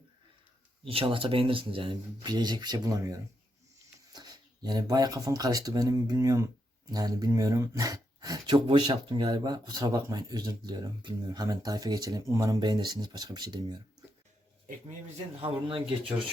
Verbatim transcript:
İnşallah da beğenirsiniz yani. Bilecek bir şey bulamıyorum. Yani bayağı kafam karıştı benim, bilmiyorum. Yani bilmiyorum. Çok boş yaptım galiba. Kusura bakmayın, özür diliyorum. Bilmiyorum. Hemen tarife geçelim. Umarım beğenirsiniz. Başka bir şey demiyorum. Ekmeğimizin hamuruna geçiyoruz.